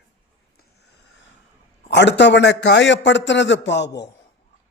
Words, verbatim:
அடுத்தவனை காயப்படுத்துறது பாவம்,